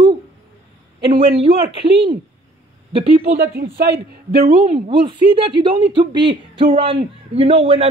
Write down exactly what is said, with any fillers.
you. And when you are clean, the people that inside the room will see that. You don't need to be, to run, you know, when I'm